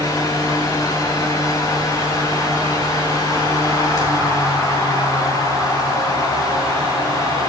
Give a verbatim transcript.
(no speech)